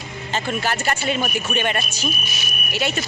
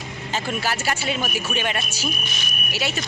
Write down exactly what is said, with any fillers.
এখন গাছগাছালির মধ্যে ঘুরে বেড়াচ্ছি, এটাই তো